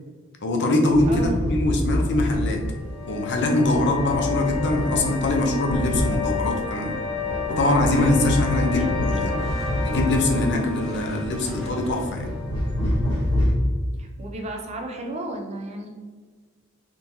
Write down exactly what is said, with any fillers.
هو طريق طويل كده يمين وشمال في محلات، ومحلات مجوهرات بقى مشهوره جدا، راس ايطاليا مشهوره باللبس والمجوهرات والكلام ده. وطبعا عايزين ما ننساش ان احنا نجيب نجيب لبس من هناك، اللبس الايطالي تحفه يعني. وبيبقى اسعاره حلوه ولا يعني؟